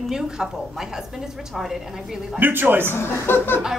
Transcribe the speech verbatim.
New couple. My husband is retarded and I really like New choice! I